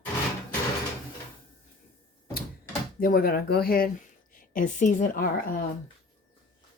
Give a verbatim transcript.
Then we're going to go ahead and season our um,